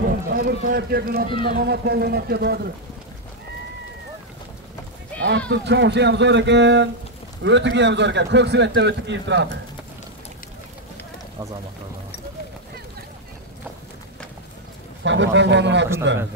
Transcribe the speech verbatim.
Sabır sahip geldi, Rabbimden amat bolluğuna ketiyatır. Artık çavuşu hem zor eken, ötük hem zor eken, kök süvette ötük yiyip durardı. Azamat, azamat. Sabır kalmanın hakkında.